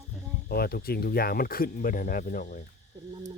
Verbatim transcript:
เพราะว่าทุกสิ่งทุกอย่างมันขึ้นเบิดนะพี่น้องเอ้ย